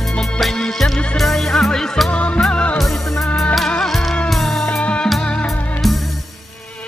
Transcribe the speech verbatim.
បំពេញចិនស្រីឲ្យសូម